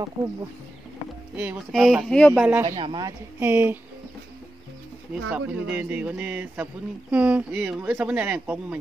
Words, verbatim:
kubwa. Eh, hey, hiyo bala. Kanya maji. Eh. Ni sabuni dende, ni sabuni. Eh, sabuni ana kwa